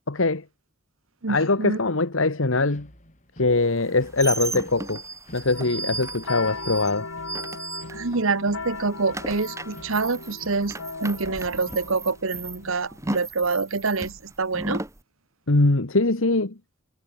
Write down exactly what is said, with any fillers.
Ok, algo que es Ujú. como muy tradicional, que es el arroz de coco. No sé si has escuchado o has probado. Ay, el arroz de coco. He escuchado que ustedes no tienen arroz de coco, pero nunca lo he probado. ¿Qué tal es? ¿Está bueno? Mm, sí, sí, sí.